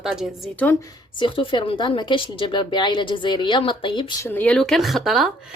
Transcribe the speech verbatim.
طاجين الزيتون سيرتو في رمضان ما كاينش الجبله ربي عائله جزائريه ما طيبش يا لو كان خطره